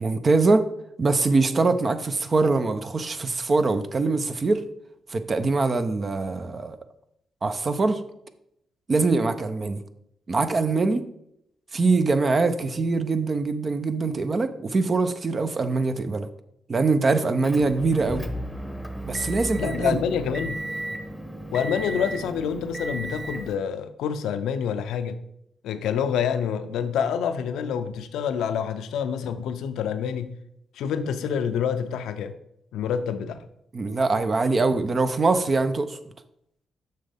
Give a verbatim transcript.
ممتازة. بس بيشترط معاك في السفارة لما بتخش في السفارة وبتكلم السفير في التقديم على ال- على السفر، لازم يبقى معاك ألماني. معاك ألماني، في جامعات كتير جدا جدا جدا تقبلك، وفي فرص كتير قوي في ألمانيا تقبلك، لأن أنت عارف ألمانيا كبيرة قوي. بس لازم لا ده ألماني. المانيا كمان. والمانيا دلوقتي صاحبي لو انت مثلا بتاخد آه، كورس الماني ولا حاجه، آه، كلغه يعني، ده انت اضعف الايمان لو بتشتغل، لو هتشتغل مثلا كول سنتر الماني. شوف انت السالري دلوقتي بتاعها كام، المرتب بتاعها. لا هيبقى عالي قوي ده لو في مصر يعني تقصد.